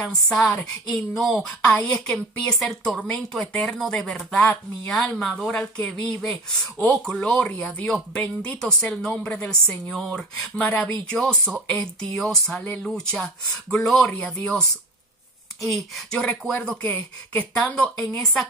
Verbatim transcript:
descansar y no, ahí es que empieza el tormento eterno de verdad. Mi alma adora al que vive. Oh, gloria a Dios, bendito sea el nombre del Señor. Maravilloso es Dios, aleluya, gloria a Dios. Y yo recuerdo que, que estando en esa